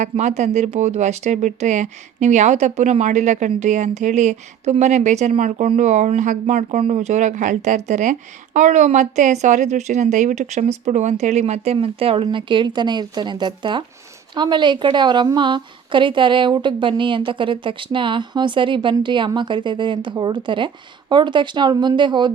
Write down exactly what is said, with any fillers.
ಯಾಕೆ ಮಾತು ಅಂದಿರ್ಬೋದು ಅಷ್ಟೇ, ಬಿಟ್ಟರೆ ನೀವು ಯಾವ ತಪ್ಪು ಮಾಡಿಲ್ಲ ಕಣ್ರಿ ಅಂಥೇಳಿ ತುಂಬಾ ಬೇಜಾರು ಮಾಡಿಕೊಂಡು ಅವಳನ್ನ ಹಗ್ ಮಾಡಿಕೊಂಡು ಜೋರಾಗಿ ಅಳ್ತಾ ಇರ್ತಾರೆ. ಅವಳು ಮತ್ತೆ ಸಾರಿ ದೃಷ್ಟಿ, ನಾನು ದಯವಿಟ್ಟು ಕ್ಷಮಿಸ್ಬಿಡು ಅಂಥೇಳಿ ಮತ್ತೆ ಮತ್ತೆ ಅವಳನ್ನ ಕೇಳ್ತಾನೆ ಇರ್ತಾನೆ ದತ್ತ. ಆಮೇಲೆ ಈ ಕಡೆ ಅವರಮ್ಮ ಕರೀತಾರೆ, ಊಟಕ್ಕೆ ಬನ್ನಿ ಅಂತ ಕರೆದ ತಕ್ಷಣ ಹ್ಞೂ ಸರಿ ಬನ್ನಿರಿ ಅಮ್ಮ ಕರಿತಾ ಇದ್ದಾರೆ ಅಂತ ಹೊರಡ್ತಾರೆ. ಹೊರಡ ತಕ್ಷಣ ಅವಳು ಮುಂದೆ ಹೋದ